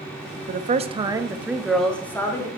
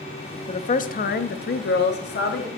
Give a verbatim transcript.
For the first time, the three girls saw the